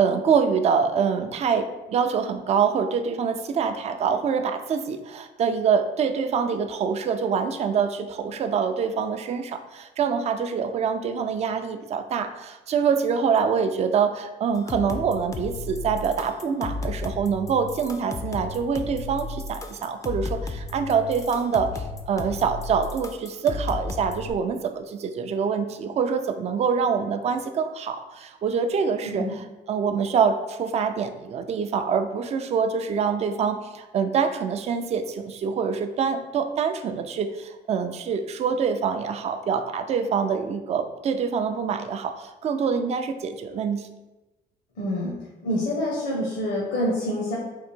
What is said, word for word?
呃，过于的，嗯，太要求很高，或者对对方的期待太高，或者把自己的一个对对方的一个投射，就完全的去投射到了对方的身上。这样的话就是也会让对方的压力比较大。所以说其实后来我也觉得，嗯，可能我们彼此在表达不满的时候，能够静下心来，就为对方去想一想，或者说按照对方的呃小角度去思考一下，就是我们怎么去解决这个问题，或者说怎么能够让我们的关系更好。我觉得这个是，呃，我们需要出发点的一个地方，而不是说就是让对方，嗯、单纯的宣泄情绪，或者是单都单纯的去，嗯、去说对方也好，表达对方的一个对对方的不满也好，更多的应该是解决问题。嗯，你现在是不是更倾向